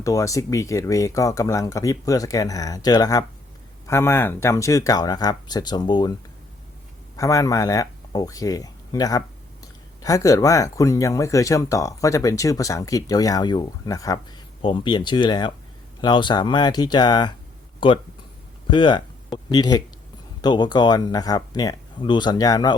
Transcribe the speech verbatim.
ตัว Zigbee Gateway ก็กำลังกระพริบเพื่อสแกนหาเจอแล้วครับผ้าม่านจำชื่อเก่านะครับเสร็จสมบูรณ์ผ้าม่านมาแล้วโอเคนะครับถ้าเกิดว่าคุณยังไม่เคยเชื่อมต่อก็จะเป็นชื่อภาษาอังกฤษยาวๆอยู่นะครับผมเปลี่ยนชื่อแล้วเราสามารถที่จะกดเพื่อ detect ตัวอุปกรณ์นะครับเนี่ยดูสัญญาณว่า